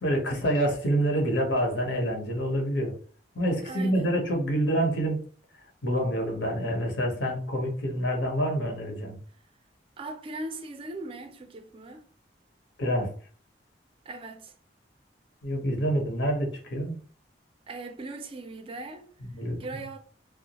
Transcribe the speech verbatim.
Böyle kısa yaz filmleri bile bazen eğlenceli olabiliyor. Ama eskisi gibi Aynen. mesela çok güldüren film bulamıyorum ben. Yani mesela sen komik filmlerden var mı önereceğim? Abi Prens'i izledin mi? Türk yapımı. Prens. Evet. Yok izlemedim. Nerede çıkıyor? Ee, Blue T V'de. Blue. Giray